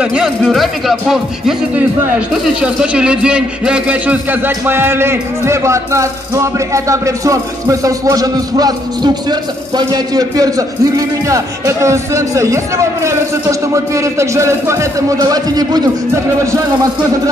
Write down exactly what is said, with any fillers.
Не отбирай микрофон, если ты знаешь, что сейчас ночь или день. Я хочу сказать, моя лень слева от нас, но при этом при всем смысл сложен из фраз. Стук сердца, понятие перца, и для меня это эссенция. Если вам нравится то, что мы перед так жалит, поэтому давайте не будем закрывать жанр Москвы.